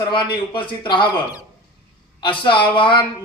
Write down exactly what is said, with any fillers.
सर्वांनी उपस्थित राहावं असं आवाहन